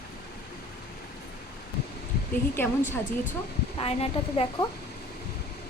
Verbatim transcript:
দেখি কেমন সাজিয়েছো। আয়নাটা তো দেখো।